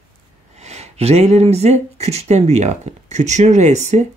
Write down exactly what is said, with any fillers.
R'lerimizi küçükten büyüğe yapın. Küçüğün R'si